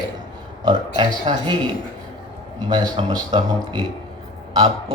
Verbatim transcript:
और ऐसा ही मैं समझता हूँ कि आपको